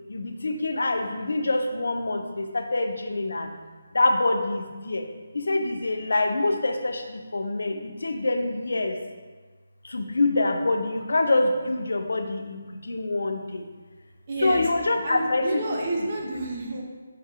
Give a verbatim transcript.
You be thinking, ah, within just one month they started gymming and that body is there. He said it's a lie, most especially for men. It take them years to build their body. You can't just build your body in within one day. So he Yes, was just and you know, advising it's not the